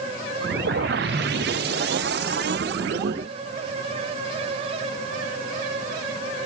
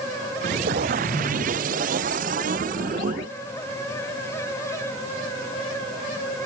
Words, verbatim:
(no speech)